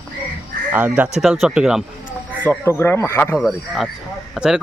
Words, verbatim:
আর যাচ্ছে তাহলে চট্টগ্রাম চট্টগ্রাম হাটহাজারী। আচ্ছা আচ্ছা